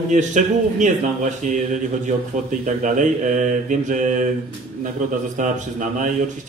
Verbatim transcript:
Szczegółów nie znam właśnie, jeżeli chodzi o kwoty i tak dalej. Wiem, że nagroda została przyznana i oczywiście